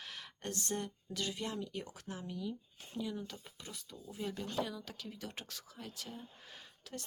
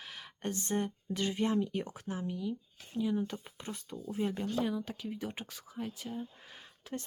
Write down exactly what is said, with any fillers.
z drzwiami i oknami. Nie no, to po prostu uwielbiam. Nie no, taki widoczek, słuchajcie, to jest